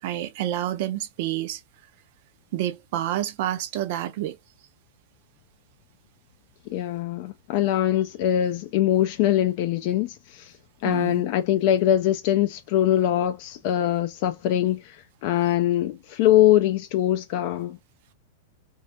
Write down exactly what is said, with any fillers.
I allow them space, they pass faster that way. Yeah, allowance is emotional intelligence. And I think like resistance prologues uh, suffering and flow restores calm.